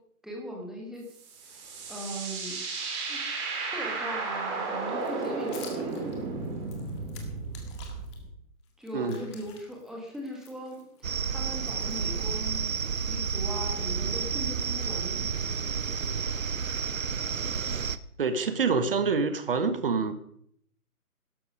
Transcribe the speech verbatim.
给我们的一些，呃，的话，可能都不仅仅就就比如说，呃，甚至说他们找的美工、衣服啊什么的，都甚至不完美。对，其实这种相对于传统